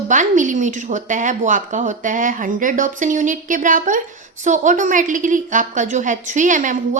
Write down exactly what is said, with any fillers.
One millimetre होता है वो आपका होता है हंड्रेड डॉप्सन यूनिट के बराबर। सो ऑटोमेटिकली आपका जो है थ्री एम एम हुआ